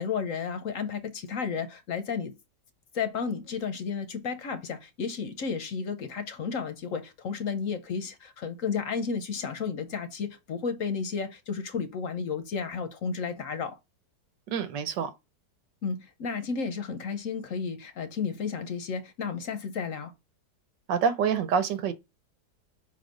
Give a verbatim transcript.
联络人啊，会安排个其他人来在你再帮你这段时间呢去 backup 一下，也许这也是一个给他成长的机会。同时呢，你也可以很更加安心的去享受你的假期，不会被那些就是处理不完的邮件啊，还有通知来打扰。嗯，没错。嗯，那今天也是很开心可以呃听你分享这些，那我们下次再聊。好的，我也很高兴可以